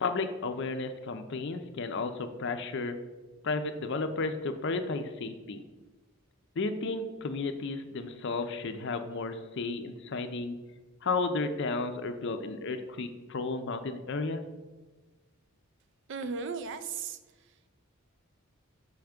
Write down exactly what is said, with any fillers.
Public awareness campaigns can also pressure private developers to prioritize safety. Do you think communities themselves should have more say in deciding how their towns are built in earthquake prone mountain areas? Mm-hmm, yes.